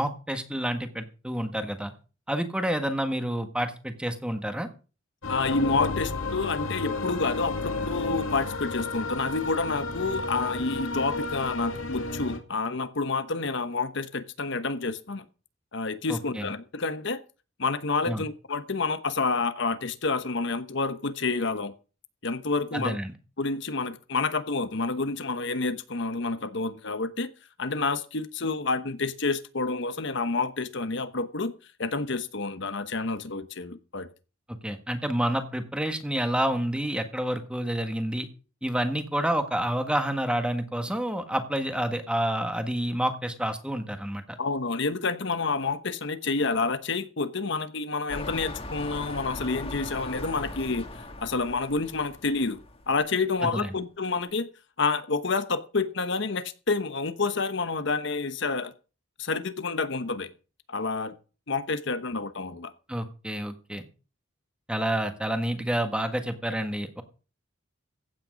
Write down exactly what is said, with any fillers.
మాక్ టెస్ట్‌లు లాంటివి పెడుతూ ఉంటారు గదా! అవి కూడా ఏదన్నా మీరు పార్టిసిపేట్ చేస్తూ ఉంటారా? ఆ! ఈ మాక్ టెస్ట్‌లు అంటే ఎప్పుడు గాదు. అప్పుడప్పుడు పార్టిసిపేట్ చేస్తూ ఉంటాను. అవి కూడా నాకు ఆహ్, ఈ జాబ్ ఇక నాకు వచ్చు అన్నప్పుడు మాత్రం నేను ఆ మాక్ టెస్ట్ ఖచ్చితంగా అటెంప్ట్ చేస్తాను. ఆహ్, ఓకే. తీసుకుంటాను. ఎందుకంటే మనకి ఆ! నాలెడ్జ్ ఉంది కాబట్టి మనం అసల ఆ టెస్ట్ అసలు మనం ఎంతవరకు చేయగలం? ఎంతవరకు మన అదేనండి. గురించి మనకు మనకర్థమవుతుంది. మన గురించి మనం ఏం నేర్చుకున్నాం అనేది మనకర్థమవుతుంది కాబట్టి, అంటే నా స్కిల్స్ వాటిని టెస్ట్ చేసుకోవడం కోసం నేను ఆ మాక్ టెస్ట్ అని అప్పుడప్పుడు అటెంప్ట్ చేస్తూ ఉంటాను. ఆ చానెల్స్‌లో వచ్చేవి వాటికి. ఓకే. అంటే మన ప్రిపరేషన్ ఎలా ఉంది? ఎక్కడి వరకు జరిగింది? ఇవన్నీ కూడా ఒక అవగాహన రావడానికి కోసం అప్లై జే అదే ఆహ్, అది మాక్ టెస్ట్ రాస్తూ ఉంటారనమాట. అవునవును. ఎందుకంటే మనం ఆ మాక్ టెస్ట్ అనేది చెయ్యాలి. అలా చేయకపోతే మనకి మనం ఎంత నేర్చుకున్నాం, మనం అసలు ఏం చేసాం అనేది మనకి అసలు మన గురించి మనకు తెలీదు. అలా చేయటం వల్ల అదేలెండి. కొంచెం మనకి ఆహ్, ఒకవేళ తప్పు పెట్టినా గాని నెక్స్ట్ టైమ్ ఇంకోసారి మనం దాన్ని స సరిదిద్దుకుంటాకుంటది. అలా మాక్ టెస్ట్ అటెండ్ అవ్వటం వల్ల. ఓకే. ఓకే. చాలా చాలా నీట్‌గా బాగా చెప్పారండి.